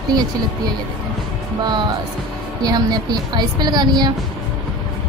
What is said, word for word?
इतनी अच्छी लगती है। ये देखें, बस ये हमने अपनी आइज़ पे लगानी है।